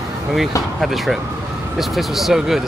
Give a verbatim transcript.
when we had the trip. This place was so good.